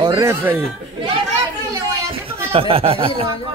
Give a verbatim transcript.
O referee.